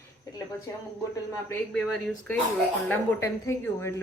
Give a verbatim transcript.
એટલે પછી અમુક બોટલમાં આપણે એક બે વાર યુઝ કર્યું હોય પણ લાંબો ટાઈમ થઈ ગયો હોય એટલે